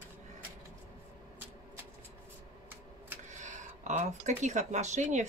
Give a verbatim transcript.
В каких отношениях